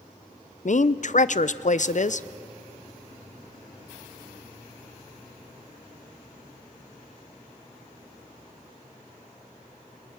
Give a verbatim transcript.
Mean, treacherous place it is.